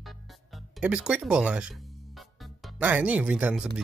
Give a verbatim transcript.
É biscoito ou bolacha? Ah, eu nem vou entrar nessa briga.